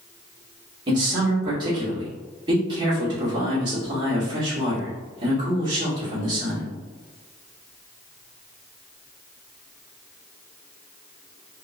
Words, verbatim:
In summer particularly, be careful to provide a supply of fresh water and a cool shelter from the sun.